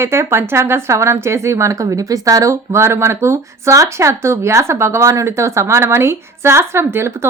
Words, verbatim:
అయితే పంచాంగ శ్రవణం చేసి మనకు వినిపిస్తారు. వారు మనకు సాక్షాత్తు వ్యాస భగవానుడితో సమానమని శాస్త్రం తెలుపుతూ